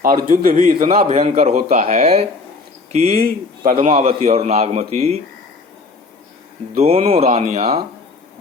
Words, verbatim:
और युद्ध भी इतना भयंकर होता है कि पद्मावती और नागमती दोनों रानियां